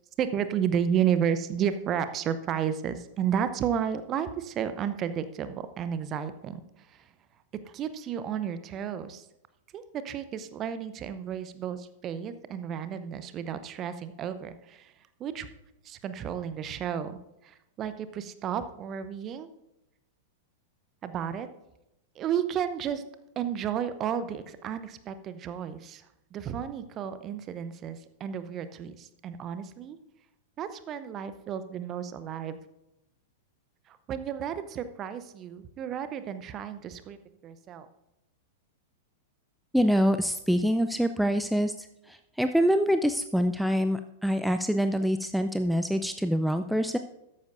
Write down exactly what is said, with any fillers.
Secretly, the universe gift wraps surprises, and that's why life is so unpredictable and exciting. It keeps you on your toes. I think the trick is learning to embrace both faith and randomness without stressing over which one is controlling the show. Like if we stop worrying about it, we can just enjoy all the ex- unexpected joys, the funny coincidences, and the weird twists. And honestly, that's when life feels the most alive. When you let it surprise you, you rather than trying to script it yourself. You know, speaking of surprises, I remember this one time I accidentally sent a message to the wrong person.